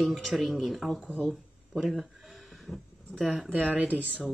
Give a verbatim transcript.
tincturing in alcohol, whatever. They're, they are ready, so